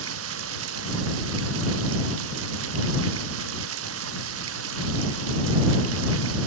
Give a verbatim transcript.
(no speech)